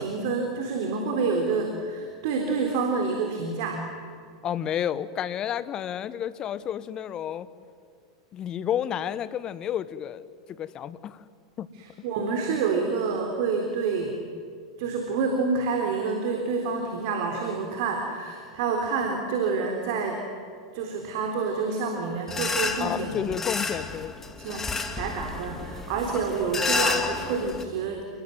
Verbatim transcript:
评分，就是你们会不会有一个对对方的一个评价？哦，没有，感觉他可能这个教授是那种理工男，他根本没有这个这个想法。我们是有一个会对，就是不会公开的一个对对方的评价，老师也会看，还有看这个人在就是他做的这个项目里面做出啊，就是贡献分，是来打分，而且有一些老师特别提了